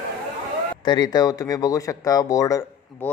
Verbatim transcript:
तर इथं तुम्ही बघू शकता बोर्ड बोर्ड